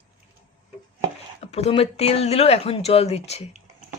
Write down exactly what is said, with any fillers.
প্রথমে তেল দিল, এখন জল দিচ্ছে।